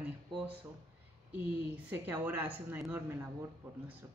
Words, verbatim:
mi esposo, y sé que ahora hace una enorme labor por nuestro